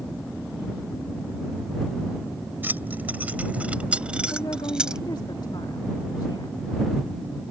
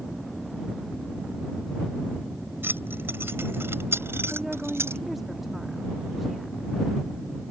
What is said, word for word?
So you're going to Petersburg tomorrow?